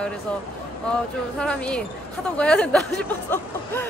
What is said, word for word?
그래서 어, 좀 사람이 하던 거 해야 된다 싶어서